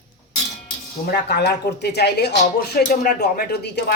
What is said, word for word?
তোমরা কালার করতে চাইলে অবশ্যই তোমরা টমেটো দিতে পারো।